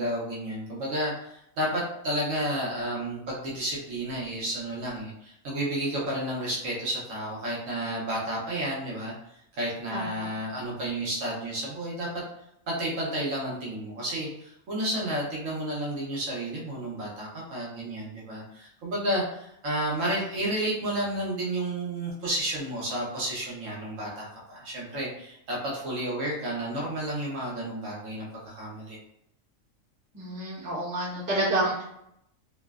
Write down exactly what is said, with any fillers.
O ganyan. Kumbaga dapat talaga, um, pagdidisiplina is ano lang, eh, nagbibigay ka pa rin ng respeto sa tao kahit na bata pa 'yan, 'di ba? Kahit na Tama. ano pa yung estadyo niya sa buhay, dapat pantay-pantay lang ang tingin mo. Kasi una sa lahat tignan mo na lang din yung sarili mo nung bata ka pa, ganyan, 'di ba? Kumbaga, ah, mare i-relate mo lang lang din yung posisyon mo sa posisyon niya nung bata ka pa. Siyempre dapat fully aware ka na normal lang yung mga gano'ng bagay na pagkakamali. Hmm, oo nga 'no, talagang